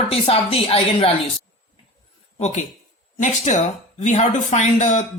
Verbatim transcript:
properties of the eigenvalues. Okay, next uh, we have to find uh,